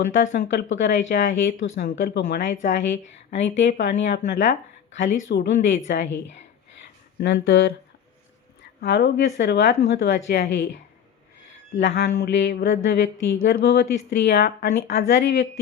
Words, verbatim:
कोणता संकल्प करायचा आहे तो संकल्प म्हणायचा आहे आणि ते पाणी आपल्याला खाली सोडून द्यायचं आहे. नंतर आरोग्य सर्वात महत्त्वाचे आहे. लहान मुले, वृद्ध व्यक्ती, गर्भवती स्त्रिया आणि आजारी व्यक्ती